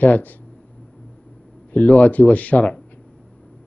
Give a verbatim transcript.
في اللغة والشرع.